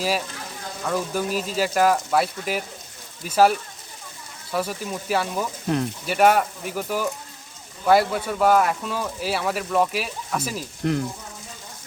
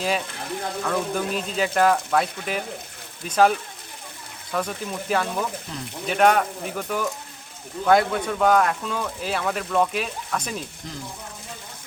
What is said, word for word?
নিয়ে আমরা উদ্যোগ নিয়েছি যে একটা বাইশ ফুটের বিশাল সরস্বতী মূর্তি আনবো, যেটা বিগত কয়েক বছর বা এখনো এই আমাদের ব্লকে আসেনি।